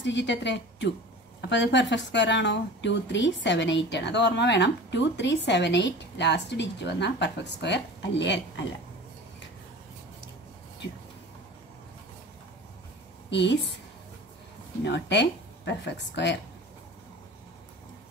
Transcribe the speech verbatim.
Digit എത്ര? To. അപ്പൊ അത് പെർഫെക്റ്റ് സ്ക്വയർ ആണോ? ടു ത്രീ സെവൻ എയ്റ്റ് ആണ്. അത് ഓർമ്മ വേണം. To three seven eight last digit വന്നാൽ പെർഫെക്റ്റ് സ്ക്വയർ അല്ലേ? അല്ല. Is not A perfect square.